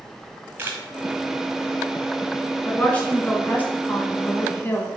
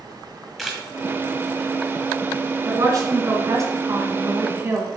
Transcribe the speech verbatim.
I watched them go past the pond over the hill.